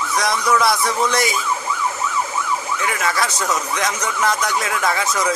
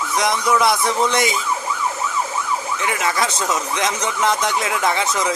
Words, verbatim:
যানজট আছে বলেই এটা ঢাকা শহর, যানজট না থাকলে এটা ঢাকা শহর।